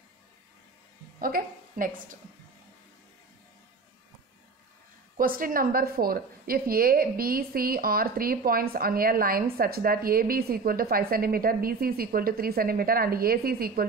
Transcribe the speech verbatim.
Okay, next. Question number four. If A, B, C are three points on a line such that A B is equal to five centimeters, B C is equal to three centimeters and A C is equal